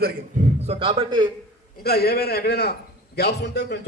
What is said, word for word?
జరిగింది. సో కాబట్టి ఇంకా ఏమైనా ఎక్కడైనా గ్యాప్స్ ఉంటే